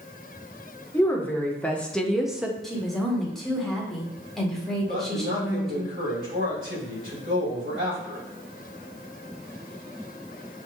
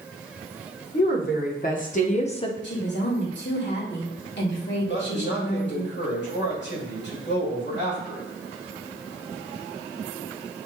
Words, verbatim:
You were very fastidious. She was only too happy and afraid that she should not have the courage or activity to go over after it.